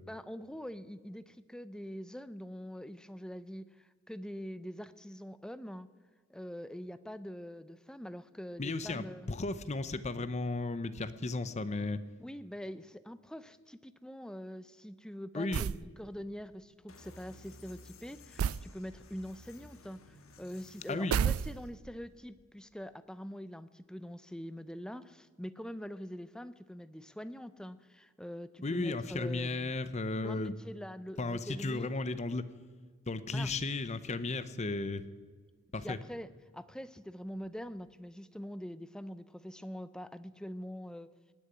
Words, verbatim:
Ben, en gros, il il décrit que des hommes dont il changeait la vie, que des des artisans hommes, heu et il y a pas de de femmes alors que Mais il les y a aussi un femmes, heu prof, non? C'est pas vraiment métier artisan ça, mais Oui, beh, c'est un prof typiquement, heu, si tu veux pas Oui. mettre une cordonnière parce que tu trouves que c'est pas assez stéréotypé, tu peux mettre une enseignante. Heu, si Ah alors oui. rester dans les stéréotypes puisqu'apparemment il est un petit peu dans ces modèles-là, mais quand même valoriser les femmes, tu peux mettre des soignantes, heu, tu Oui, peux oui, mettre, heu, infirmière, plein de heu, métiers de la de enfin, si tu veux l'hôtellerie. vraiment aller dans le dans le Voilà. cliché, l'infirmière, c'est Et parfait. après après si tu es vraiment moderne, ben, tu mets justement des des femmes dans des professions, heu, pas habituellement, heu